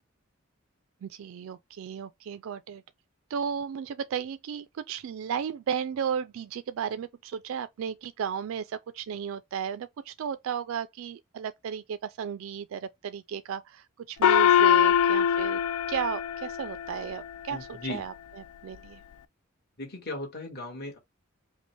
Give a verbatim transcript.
Ji, okay, okay, got it. तो मुझे बताइए कि कुछ लाइव बैंड और डीजे के बारे में कुछ सोचा है आपने कि गाँव में ऐसा कुछ नहीं होता है? मतलब कुछ तो होता होगा कि अलग तरीके का संगीत, अलग तरीके का कुछ म्यूज़िक, या फिर क्या कैसे होता है, या क्या सोचा जी। है आपने अपने लिए? देखिए क्या होता है गाँव में